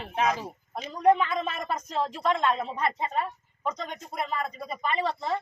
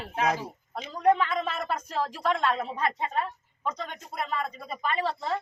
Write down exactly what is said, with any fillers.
दादू आणि मुलं मार मार पार जुगाड लागला मग भात फेकला परतो टुकड्या मारायचे डोक्यात पाणी वाचलं